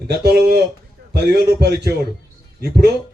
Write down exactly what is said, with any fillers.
గతంలో పదివేల రూపాయలు ఇచ్చేవాడు, ఇప్పుడు